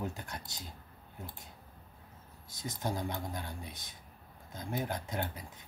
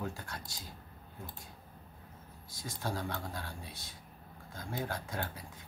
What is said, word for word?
볼 때 같이 이렇게 시스터나 마그나란 넷이, 그 다음에 라테랄 벤트리.